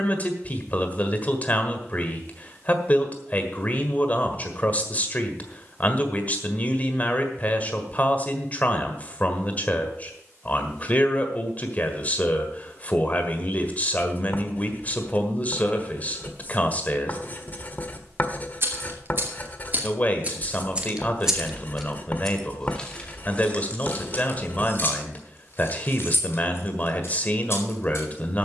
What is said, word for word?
Primitive people of the little town of Brieg have built a greenwood arch across the street, under which the newly married pair shall pass in triumph from the church. I'm clearer altogether, sir, for having lived so many weeks upon the surface, Carstairs. Away to some of the other gentlemen of the neighbourhood, and there was not a doubt in my mind that he was the man whom I had seen on the road the night